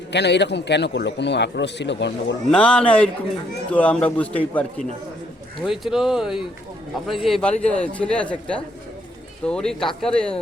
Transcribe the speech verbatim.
কেন এরকম কেন করলো? কোনো আক্রোশ ছিল, গন্ডগোল? না না, এরকম তো আমরা বুঝতেই পারছি না। হয়েছিল আপনার যে এই বাড়ি যে ছেলে আছে একটা, তো ওরই কাকার